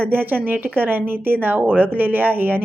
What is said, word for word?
सध्याच्या नेटकऱ्यांनी ते नाव ओळखलेले आहे आणि